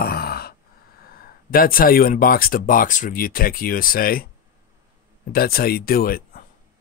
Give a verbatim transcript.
Ah, that's how you unbox the box, Review Tech U S A. That's how you do it.